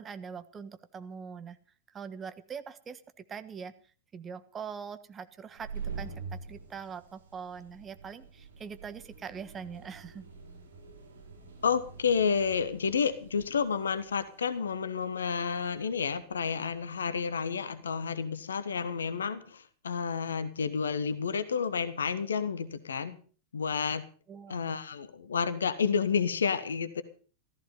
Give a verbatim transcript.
ada waktu untuk ketemu. Nah, kalau di luar itu ya pastinya seperti tadi ya, video call, curhat-curhat gitu kan, cerita-cerita lewat telepon. Nah, ya paling kayak gitu aja sih Kak biasanya. Oke, jadi justru memanfaatkan momen-momen ini ya, perayaan hari raya atau hari besar yang memang, eee, jadwal liburnya itu lumayan panjang gitu kan, buat, Betul. eee, warga Indonesia gitu.